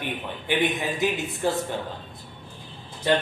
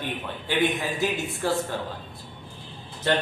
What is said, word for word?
હોય એવી healthy discuss કરવાની છે.